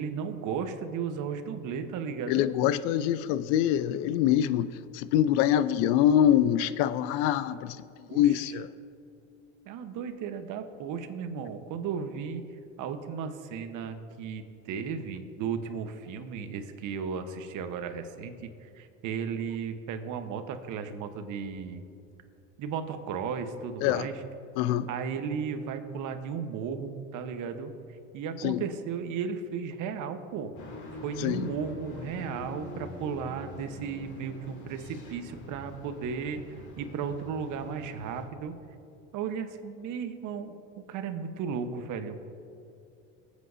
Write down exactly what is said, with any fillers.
Ele não gosta de usar os dublês, tá ligado? Ele gosta de fazer ele mesmo, se pendurar em avião, escalar precipício. É uma doideira da poxa, meu irmão. Quando eu vi a última cena que teve do último filme, esse que eu assisti agora recente, ele pega uma moto, aquelas motos de, de motocross e tudo É, mais. aham, Aí ele vai pular de um morro, tá ligado? E sim, aconteceu, e ele fez real, pô. Foi de um sim, morro real pra pular desse meio que um precipício pra poder ir pra outro lugar mais rápido. Eu olhei assim, meu irmão, o cara é muito louco, velho.